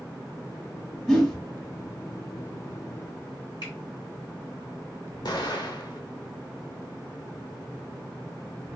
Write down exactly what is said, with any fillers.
(no speech)